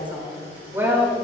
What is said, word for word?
Well,